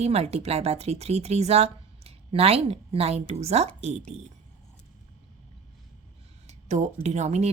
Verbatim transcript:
multiply by three, three threes are nine, nine twos are eighteen. तो denominator